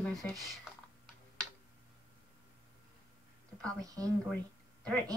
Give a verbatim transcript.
My fish. They're probably hangry. They're